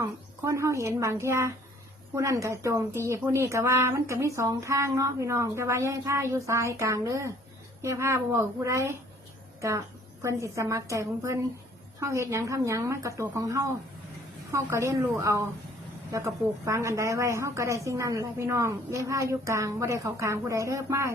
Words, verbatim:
คนเฮาเห็นบางเที่ยผู้นั้นก็โจมตีผู้นี้ก็ว่ามันก็มีสองทางเนาะพี่น้องแต่ว่าย่ายท่าอยู่ซ้ายกลางเด้อย่ายท่าบ่บอกผู้ใดก็เพิ่นสิสมัครใจของเพิ่นเฮาเฮ็ดหยังทำหยังมันก็ตัวของเฮาเฮาก็เรียนรู้เอาแล้วก็ปลูกฝังอันใดไว้เฮาก็ได้สิ่งนั้นแหละพี่น้องย่ายท่าอยู่กลางบ่ได้เข้าข้างผู้ใดเด้อมา